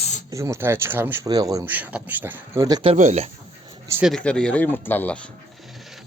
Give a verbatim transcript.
Yumurtaya çıkarmış buraya koymuş atmışlar. Ördekler böyle. İstedikleri yere yumurtlarlar.